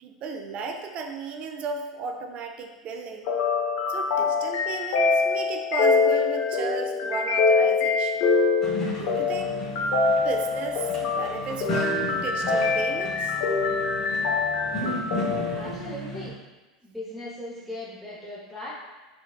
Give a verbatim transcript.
People like the convenience of automatic billing. So digital payments make it possible with just one authorization. Do you think business benefits from digital payments? Absolutely. Businesses get better track